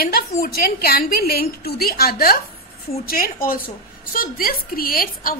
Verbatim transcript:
and the food chain can be linked to the other food chain also. So this creates a